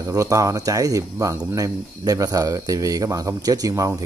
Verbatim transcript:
rotor nó cháy thì các bạn cũng nên đem ra thợ, tại vì các bạn không chết chuyên môn thì